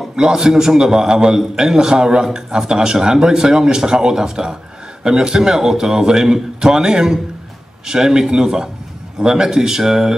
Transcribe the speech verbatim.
לא עשינו שום דבר, אבל אין לך רק הפתעה של הנדברקס, היום יש לך עוד הפתעה. והם יוצאים מהאוטו והם טוענים שהם מתנובה. והאמת היא ש...